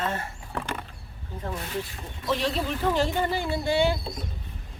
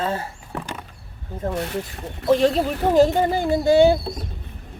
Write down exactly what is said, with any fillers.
아, 항상 얹어주고. 어, 여기 물통 여기도 하나 있는데.